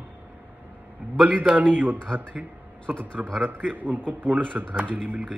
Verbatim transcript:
बलिदानी योद्धा थे स्वतंत्र भारत के, उनको पूर्ण श्रद्धांजलि मिल गई।